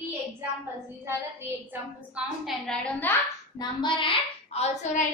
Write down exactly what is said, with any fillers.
three examples. These are the three examples. Count and write on the number and also write